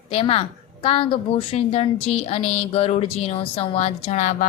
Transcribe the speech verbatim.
તેમાં કાગ ભૂષણજી અને ગરુડજીનો સંવાદ જણાવવા